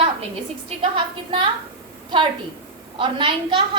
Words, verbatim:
half लेंगे, sixty का half कितना थर्टी और नाइन का